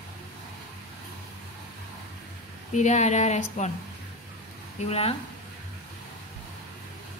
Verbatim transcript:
Tidak ada respon. Diulang.